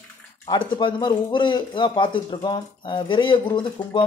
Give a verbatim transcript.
அடுத்து இந்த மாதிரி ஒவ்வொரு இதாக பார்த்துக்கிட்டு இருக்கோம். விரைய குரு வந்து கும்பம்,